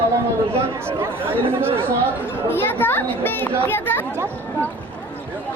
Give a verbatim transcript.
Ya da ya da